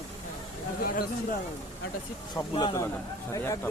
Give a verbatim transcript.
সবগুলোতে লাগানো।